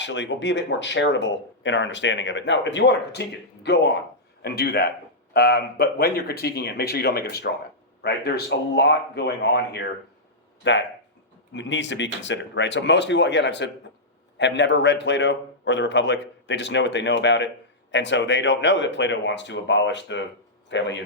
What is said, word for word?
actually, we'll be a bit more charitable in our understanding of it. Now, if you want to critique it, go on and do that. Um, but when you're critiquing it, make sure you don't make it a straw man, right? There's a lot going on here that needs to be considered, right? So most people, again, I've said, have never read Plato or the Republic. They just know what they know about it. And so they don't know that Plato wants to abolish the family unit.